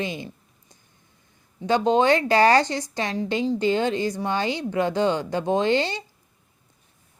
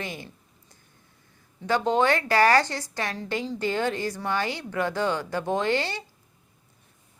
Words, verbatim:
rain. The boy dash is standing there is my brother. The boy